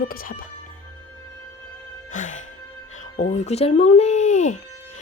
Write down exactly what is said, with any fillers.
이렇게 잡아. 어이구 잘 먹네.